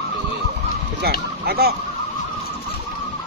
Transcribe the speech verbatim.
เป็นกันแล้วก็